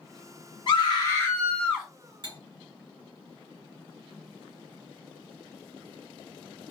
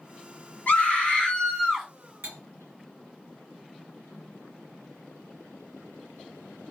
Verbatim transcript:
(no speech)